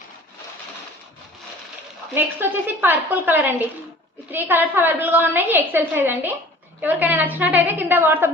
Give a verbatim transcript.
Next వచ్చేసి purple colour అండి. Three colours available గా ఉన్నాయి, ఎక్సెల్ సైజ్ అండి. ఎవరికైనా నచ్చినట్టయితే కింద వాట్సాప్